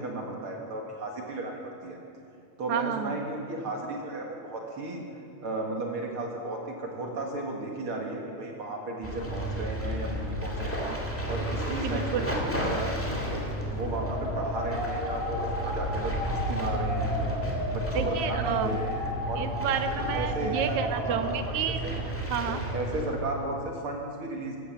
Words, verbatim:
करना पड़ता है, मतलब अपनी हाजिरी लगानी पड़ती है। तो हाँ मैंने हाँ सुना है हाँ। कि उनकी हाजिरी जो है वो बहुत ही अ, मतलब मेरे ख्याल से बहुत ही कठोरता से वो देखी जा रही है कि भाई वहाँ पे टीचर पहुँच रहे हैं या नहीं पहुँच रहे हैं, और किसी जी बिल्कुल। सेंटर पे जो है वो वहाँ पे पढ़ा रहे हैं या वो जाके बस मस्ती मार रहे हैं, बच्चों का देखिए ध्यान नहीं दे अ, रहे हैं। और इस बारे में मैं ऐसे ये कहना चाहूंगी कि जैसे हाँ हाँ। ऐसे सरकार बहुत से फंड्स भी रिलीज